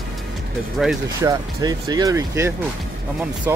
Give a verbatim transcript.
There's razor sharp teeth, so you gotta be careful. I'm on salt.